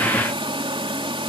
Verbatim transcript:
(no speech)